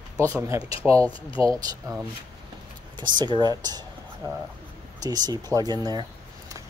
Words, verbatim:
Both of them have a twelve volt, um, like a cigarette uh, D C plug in there.